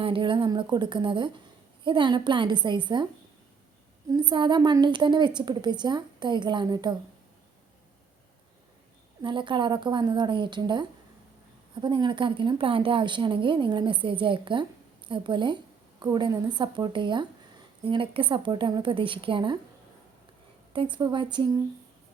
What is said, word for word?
പ്ലാന്റുകൾ നമ്മൾ കൊടുക്കുന്നത്. ഇതാണ് പ്ലാന്റ് സൈസ്. സാധാ മണ്ണിൽ തന്നെ വെച്ച് പിടിപ്പിച്ച തൈകളാണ് കേട്ടോ. നല്ല കളറൊക്കെ വന്ന് തുടങ്ങിയിട്ടുണ്ട്. അപ്പോൾ നിങ്ങൾക്ക് ആർക്കെങ്കിലും പ്ലാന്റ് ആവശ്യമാണെങ്കിൽ നിങ്ങൾ മെസ്സേജ് അയക്കുക. അതുപോലെ കൂടെ നിന്ന് സപ്പോർട്ട് ചെയ്യുക. നിങ്ങളുടെയൊക്കെ സപ്പോർട്ട് നമ്മൾ പ്രതീക്ഷിക്കുകയാണ്. Thanks for watching.